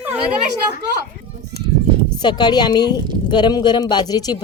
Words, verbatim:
सकाळी आम्ही गरम गरम बाजरीची